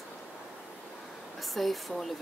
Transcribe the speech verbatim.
a safe fall of